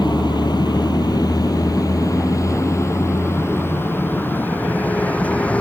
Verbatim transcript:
(no speech)